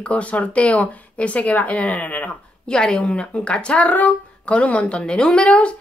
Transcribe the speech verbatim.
sorteo ese que va... No, no, no, no. Yo haré una, un cacharro con un montón de números